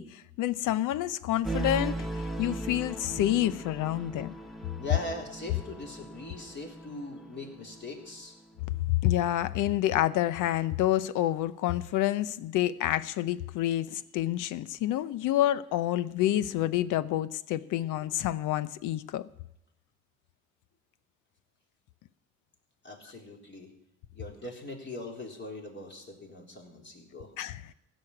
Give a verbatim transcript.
When someone is confident, you feel safe around them. Yeah, yeah, safe to disagree, safe to make mistakes. Yeah, in the other hand, those overconfidence, they actually creates tensions. You know, you are always worried about stepping on someone's ego. Absolutely. You're definitely always worried about stepping on someone's ego.